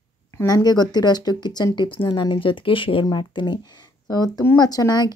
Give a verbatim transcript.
ನನಗೆ ಗೊತ್ತಿರೋ ಅಷ್ಟು ಕಿಚನ್ ಟಿಪ್ಸ್ನ ನಾನು ನಿಮ್ಮ ಜೊತೆಗೆ ಶೇರ್ ಮಾಡ್ತೀನಿ. ಸೊ ತುಂಬ ಚೆನ್ನಾಗಿ